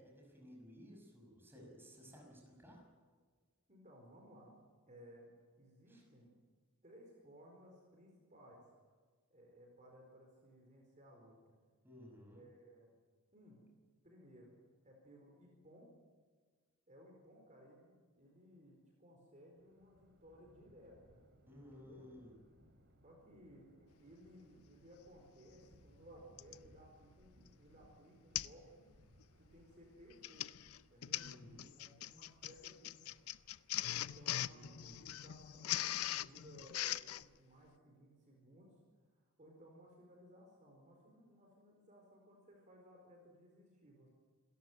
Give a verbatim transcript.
é definido isso? Você, você sabe explicar? Então, vamos lá. É, existem três formas principais é, para, para se vencer a luta. Uhum. É, um, primeiro, é pelo Ippon. É o Ippon, cara, ele, ele te concede uma vitória direta. Uhum. Só que ele, ele acontece quando o atleta ele aplica, ele aplica um golpe que tem que ser perfeito, entendeu? Uma queda disso. Então, uma utilização mais que vinte segundos, ou então uma finalização. Uma, uma finalização quando você faz o atleta desistir.